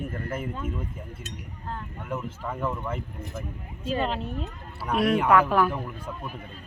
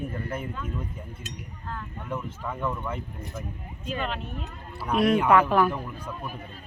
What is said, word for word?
இந்த ரெண்டாயிரத்தி இருபத்தி அஞ்சுலேயே நல்ல ஒரு ஸ்ட்ராங்காக ஒரு வாய்ப்பு கண்டிப்பாக இருக்குது. ஆனால் அணி ஆள உங்களுக்கு சப்போர்ட் கிடைக்கும்.